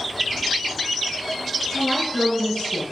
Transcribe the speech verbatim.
Cannot go in the ship.